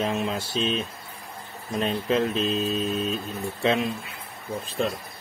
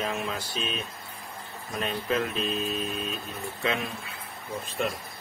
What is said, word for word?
yang masih menempel di indukan lobster.